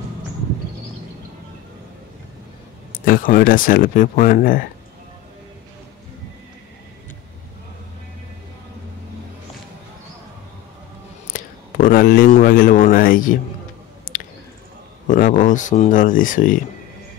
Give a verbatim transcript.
देखो এটা selfie point है पूरा लिंग वगैरह बना है जी पूरा बहुत सुंदर दिशुई।